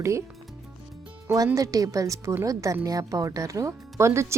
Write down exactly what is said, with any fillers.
ಪುಡಿ, ಒಂದು table spoon ಧನಿಯಾ powder, ಒಂದು